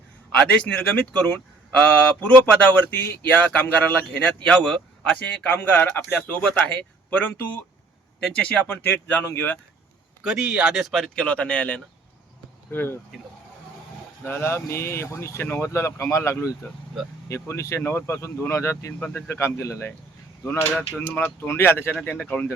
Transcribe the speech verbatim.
आदेश निर्गमित करून पूर्वपदावरती या कामगाराला घेण्यात यावं असे कामगार आपल्या सोबत आहे, परंतु त्यांच्याशी आपण थेट जाणून घेऊया. कधी आदेश पारित केला होता न्यायालयानं? दादा मी एकोणीसशे नव्वदला कामाला लागलो इथं. एकोणीसशे नव्वद पासून दोन हजार तीन पर्यंत काम केलेलं आहे. दोन हजार तीन मला तोंडी आदेशाने त्यांनी काढून